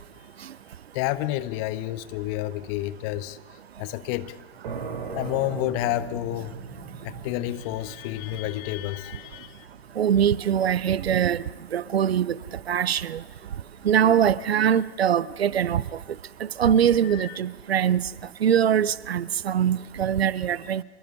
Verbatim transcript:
Definitely, I used to wear gaiters as a kid. My mom would have to practically force feed me vegetables. Oh, me too. I hated broccoli with the passion. Now I can't uh, get enough of it. It's amazing with the difference, a few years and some culinary adventure.